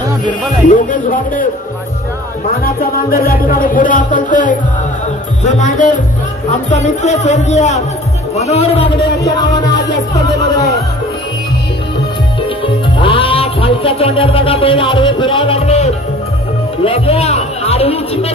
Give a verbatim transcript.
योगेश बागडे मानाचा नांगर या ठिकाणी पुढे हाकलतोय. जो नांगर आमचा मित्र स्वर्गीय मनोहर बागडे यांच्या नावानं आज या स्पर्धेमध्ये हा खालच्या चोंड्यात बघा पहिला आडवे फिरायला लागले. आडवी